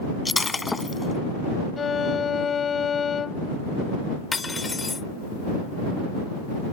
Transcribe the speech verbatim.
(no speech)